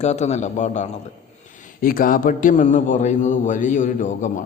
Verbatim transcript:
ാത്ത നിലപാടാണത്. ഈ കാപട്യം എന്ന് പറയുന്നത് വലിയൊരു രോഗമാണ്.